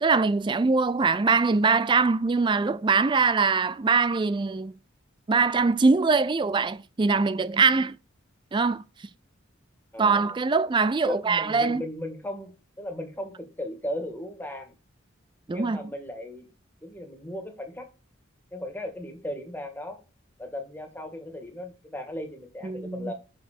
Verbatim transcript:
Tức là mình sẽ mua khoảng ba nghìn ba trăm nhưng mà lúc bán ra là ba nghìn ba trăm chín mươi ví dụ vậy thì là mình được ăn, đúng không? Còn cái lúc mà ví dụ vàng lên mình mình không, tức là mình không thực sự sở hữu vàng, đúng nhưng rồi, mà mình lại giống như là mình mua cái khoảnh khắc, cái khoảnh khắc là cái điểm thời điểm vàng đó, và tầm ra sau khi cái thời điểm đó cái vàng nó lên thì mình sẽ ăn được cái phần lợi.